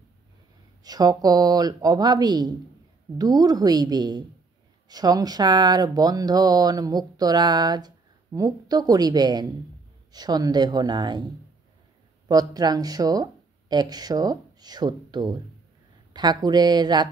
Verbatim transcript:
সকল অভাবই দূর হইবে। সংসার বন্ধন মুক্তরাজ মুক্ত করিবেন, সন্দেহ নাই। পত্রাংশ একশো সত্তর। ঠাকুরের রাত